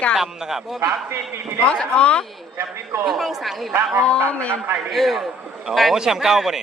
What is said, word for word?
กันดำนะครับอ๋ออ๋อยุคห้องสังนี่แหละอ๋อแมนเออโอ้แชมป์เก้าป่ะนี่